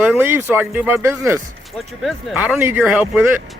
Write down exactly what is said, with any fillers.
and leave so I can do my business. What's your business? I don't need your help with it.